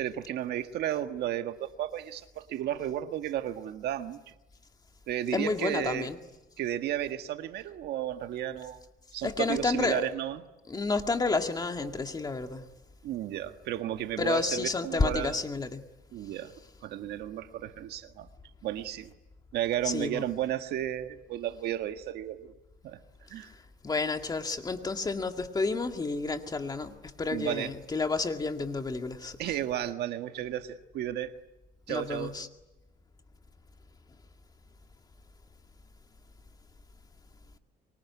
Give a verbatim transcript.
Porque no me he visto la, la de los dos papas y eso en particular recuerdo que la recomendaban mucho. Eh, es muy buena que, también. ¿Que debería ver esa primero o en realidad no? Son es que no están, re ¿no? no están relacionadas entre sí, la verdad. Ya, pero como que me Pero puedo sí son temáticas para... similares. Ya, para tener un marco de referencia. Ah, buenísimo. Me quedaron, sí, me quedaron buenas, eh, pues las voy a revisar igual. Bueno, Charles, entonces nos despedimos y gran charla, ¿no? Espero que, vale. que la pases bien viendo películas. Igual, vale, muchas gracias. Cuídate. Chao, chao.